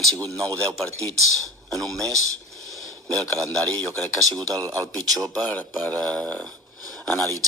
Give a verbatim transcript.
Han sigut nou o deu partits en un mes. Bé, el calendari jo crec que ha sigut el, el pitjor per, per eh, analitzar